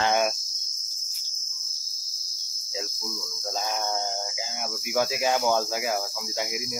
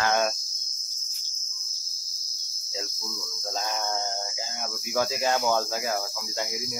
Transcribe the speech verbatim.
Helpful हुनुहुन्छ होला। कहाँ अब विगतै कहाँ बल्छ क्या, अब सम्झिँदाखेरि नि